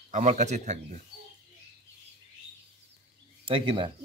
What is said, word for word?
আমার কাছেই থাকবে, তাই কি না?